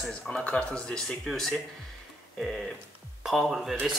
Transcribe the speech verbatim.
anakartınız destekliyor ise e, Power ve Reset